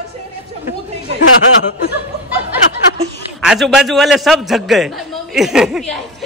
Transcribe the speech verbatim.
आजू बाजू वाले सब जग गए।